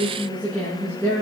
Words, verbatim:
Again, who's very